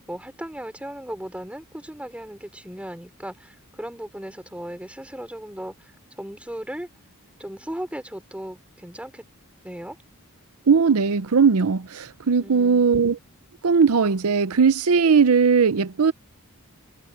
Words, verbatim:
뭐 할당량을 채우는 것보다는 꾸준하게 하는 게 중요하니까 그런 부분에서 저에게 스스로 조금 더 점수를 좀 후하게 줘도 괜찮겠네요. 오 네. 그럼요. 음. 그리고 쪼끔 더 이제 글씨를 예쁜